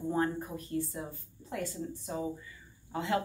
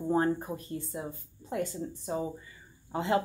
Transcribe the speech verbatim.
one cohesive place. And so I'll help